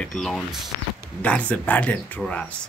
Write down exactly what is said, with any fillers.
lawns. That's a bad entourage.